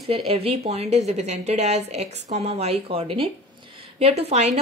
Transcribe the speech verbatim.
where every point is represented as x comma y coordinate. We have to find out